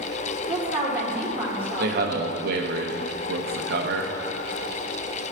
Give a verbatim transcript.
They had a multi-wave where it broke for cover.